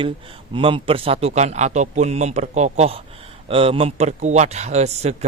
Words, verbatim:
mempersatukan ataupun memperkokoh, memperkuat segala